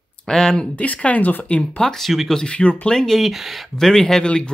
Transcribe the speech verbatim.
And this kind of impacts you because if you're playing a very heavily